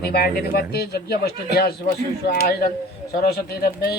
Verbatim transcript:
निवार्गणवती यज्ञ वस्तु ध्यास वसुषु आहिरं सरस्वती रब्बे